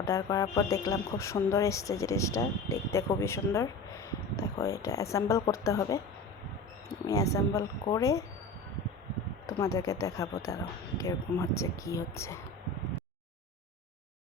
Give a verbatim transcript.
Order করার পর দেখলাম খুব সুন্দর এসছে জিনিসটা, দেখতে খুবই সুন্দর। দেখো এটা অ্যাসেম্বল করতে হবে, আমি অ্যাসেম্বল করে তোমাদেরকে দেখাবো, তারাও কীরকম হচ্ছে কী হচ্ছে।